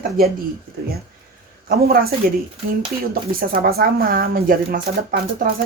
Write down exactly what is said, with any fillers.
terjadi gitu ya. Kamu merasa jadi mimpi untuk bisa sama-sama menjalin masa depan tuh terasa